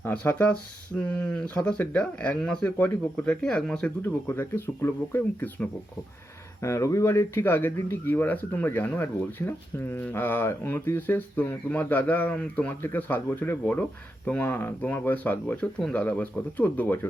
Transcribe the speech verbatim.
সাতাশ সাতাশেরটা এক মাসে কয়টি পক্ষ থাকে? এক মাসে দুটি পক্ষ থাকে, শুক্লপক্ষ এবং কৃষ্ণপক্ষ। রবিবারের ঠিক আগের দিনটি কী বার আছে তোমরা জানো, আর বলছি না। আর উনত্রিশে তোমার দাদা তোমার থেকে সাত বছরের বড়, তোমার তোমার বয়স সাত বছর, তোমার দাদা বয়স কত? চোদ্দো বছর